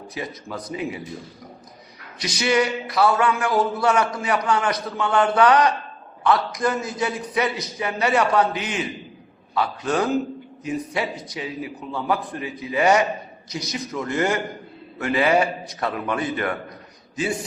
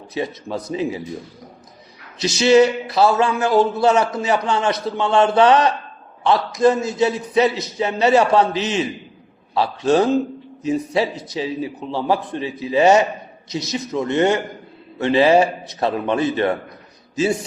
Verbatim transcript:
ortaya çıkmasını engelliyor. Kişi, kavram ve olgular hakkında yapılan araştırmalarda aklın niceliksel işlemler yapan değil, aklın dinsel içeriğini kullanmak suretiyle keşif rolü öne çıkarılmalıydı. Dinsel